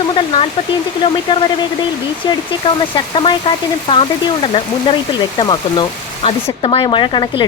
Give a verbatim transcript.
മുതൽ നാൽപ്പത്തിയഞ്ച് കിലോമീറ്റർ വരെ വേഗതയിൽ വീശിയടിച്ചേക്കാവുന്ന ശക്തമായ കാറ്റിനും സാധ്യതയുണ്ടെന്ന് മുന്നറിയിപ്പിൽ വ്യക്തമാക്കുന്നു. അതിശക്തമായ മഴ കണക്കിലെടുത്ത്